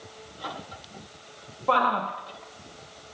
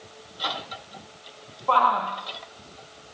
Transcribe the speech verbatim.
Wow.